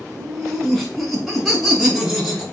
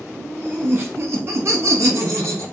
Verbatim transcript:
(no speech)